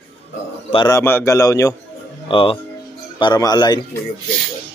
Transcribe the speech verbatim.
Para magalaw nyo. Oo. Para ma-align.